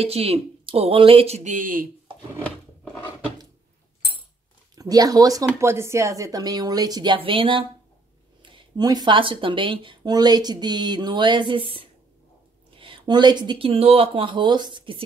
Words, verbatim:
leite, ou leite de, de arroz, como pode ser fazer também um leite de avena. Muito fácil também. Um leite de nozes. Um leite de quinoa com arroz, que se